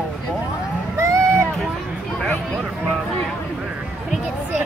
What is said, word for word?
That butterfly there. But it gets sick.